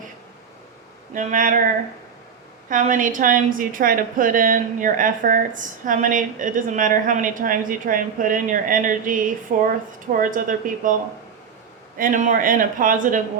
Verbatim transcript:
no matter how many times you try to put in your efforts, how many, it doesn't matter how many times you try and put in your energy forth towards other people in a more, in a positive way.